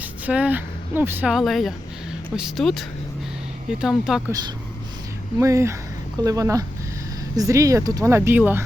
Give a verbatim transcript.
Це, ну, вся алея ось тут. І там також ми, коли вона зріє, тут вона біла,